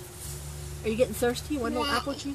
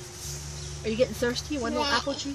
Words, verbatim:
Are you getting thirsty? You want an apple juice?